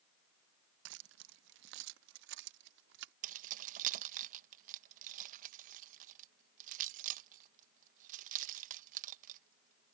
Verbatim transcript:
(no speech)